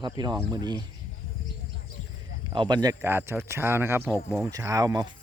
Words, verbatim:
ครับพี่น้องมื้อนี้เอาบรรยากาศเช้าๆนะครับหกโมงเช้ามา